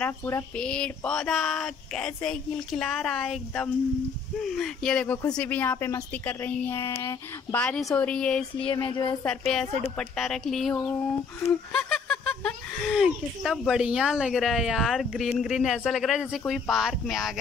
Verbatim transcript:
पूरा पेड़ पौधा कैसे खिलखिला रहा है एकदम। ये देखो खुशी भी यहाँ पे मस्ती कर रही हैं। बारिश हो रही है इसलिए मैं जो है सर पे ऐसे दुपट्टा रख ली हूँ। कितना बढ़िया लग रहा है यार, ग्रीन ग्रीन ऐसा लग रहा है जैसे कोई पार्क में आ गए।